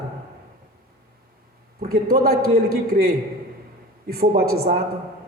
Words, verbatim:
Porque todo aquele que crê e for batizado